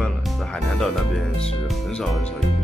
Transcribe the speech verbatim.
了，在海南岛那边是很少很少有。